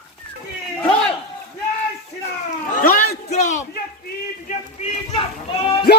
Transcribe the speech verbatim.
জয় জয় Shriram.